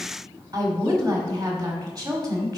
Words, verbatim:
I would like to have Doctor Chilton